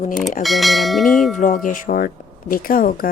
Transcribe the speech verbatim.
ने अगर मेरा मिनी व्लॉग या शॉर्ट देखा होगा